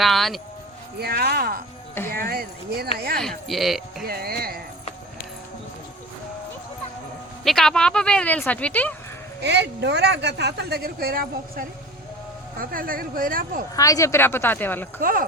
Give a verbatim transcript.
రాని నీకు ఆ పాప పేరు తెలుసా ట్విటి? ఏ డోరా తాతల దగ్గరికి పోయిరాపో, ఒకసారి తాతల దగ్గరికి పోయిరాపో. హాయ్ చెప్పి రాపో తాతయ్య వాళ్ళకు.